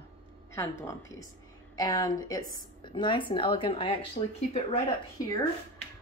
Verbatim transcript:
hand blown piece. And it's nice and elegant. I actually keep it right up here